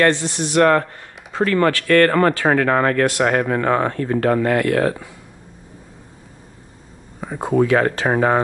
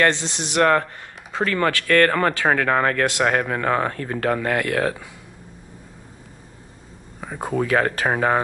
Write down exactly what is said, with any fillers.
Guys, this is uh, pretty much it. I'm going to turn it on. I guess I haven't uh, even done that yet. Alright, cool. We got it turned on.